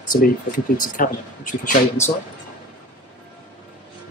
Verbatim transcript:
to leave a completed cabinet, which we can show you inside.